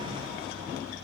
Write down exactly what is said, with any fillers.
(no speech)